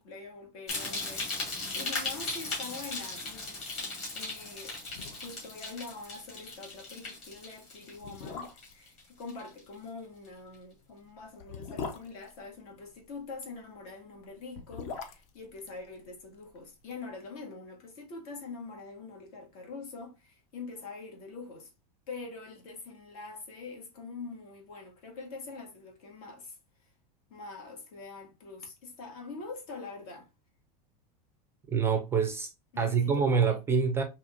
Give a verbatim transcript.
play a whole baby y digamos que está buena. Eh, justo hoy hablaba sobre esta otra película de Pretty Woman que comparte como una, como más o menos algo similar, ¿sabes? Una prostituta se enamora de un hombre rico y empieza a vivir de estos lujos. Y en ahora es lo mismo, una prostituta se enamora de un oligarca ruso y empieza a vivir de lujos. Pero el desenlace es como muy bueno, creo que el desenlace es lo que más, más le da el plus. Está, a mí me gustó la verdad. No, pues así como me la pinta,